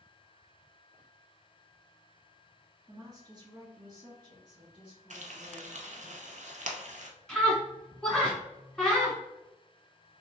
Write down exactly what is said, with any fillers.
The master's regular subjects are discourse, verse, and... Ah! Wah! Ah!